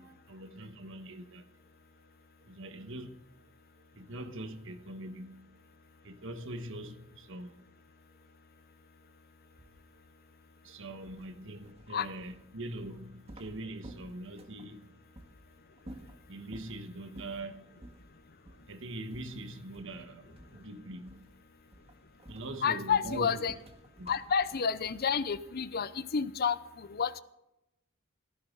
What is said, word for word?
understand someone else that it's like it's just it's not just a comedy. It also shows some some I think uh, you know Kevin is some naughty. He misses his daughter. I think he misses his mother deeply, and At also first he was en- at first he was enjoying the freedom, eating junk food, watching